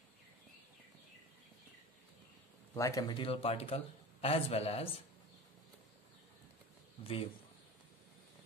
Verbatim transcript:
like a material particle as well as wave.